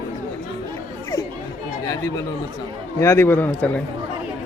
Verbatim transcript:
यादी बनवणं चालू यादी बनवणं चालू आहे.